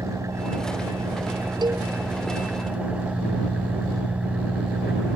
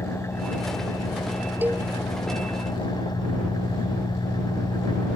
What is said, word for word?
(no speech)